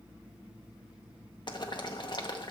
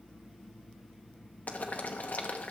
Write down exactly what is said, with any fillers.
(no speech)